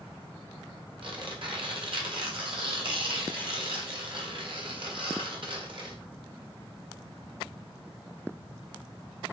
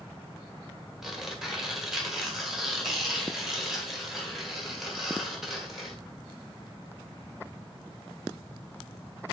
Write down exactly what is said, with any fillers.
(no speech)